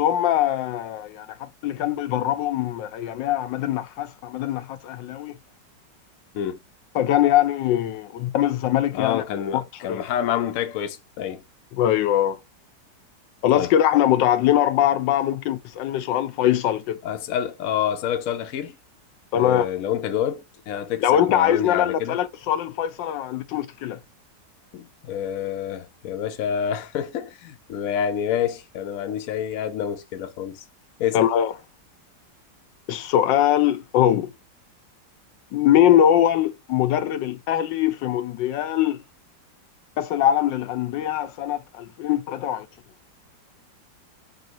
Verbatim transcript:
هم يعني حتى اللي كان بيدربهم ايامها عماد النحاس، عماد النحاس اهلاوي، امم فكان يعني قدام الزمالك اه يعني كان ماتش. كان محقق معاهم نتائج كويسه. ايوه ايوه خلاص طيب كده احنا متعادلين أربعة أربعة. ممكن تسألني سؤال فيصل كده؟ اسال اه اسالك سؤال اخير، تمام. ولو انت جاوبت لو هتكسب انت عايزني انا على اللي كده. اسالك السؤال الفيصل انا ما عنديش مشكله. آه يا باشا يعني ماشي، انا ما عنديش اي ادنى مشكله خالص. اسال. تمام. السؤال هو مين هو المدرب الاهلي في مونديال كاس العالم للانديه سنه ألفين وتلاتة وعشرين؟